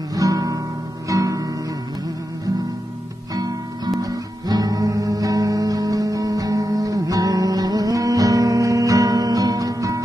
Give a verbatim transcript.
(no speech)